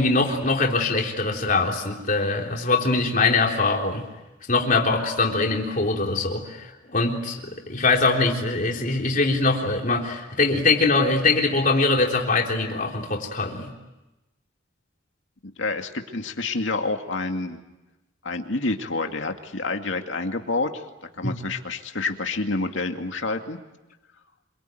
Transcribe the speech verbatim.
noch, noch etwas Schlechteres raus. Und äh, das war zumindest meine Erfahrung. Es ist noch mehr Bugs dann drin im Code oder so. Und ich weiß auch nicht, es ist wirklich noch, ich denke, ich denke, noch, ich denke die Programmierer wird es auch weiterhin brauchen, trotz K I. Ja, es gibt inzwischen ja auch einen Editor, der hat K I direkt eingebaut. Da kann man zwischen, zwischen verschiedenen Modellen umschalten.